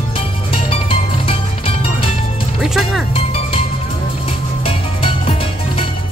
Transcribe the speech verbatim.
Retrick her.